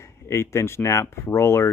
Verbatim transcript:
eighth inch nap rollers.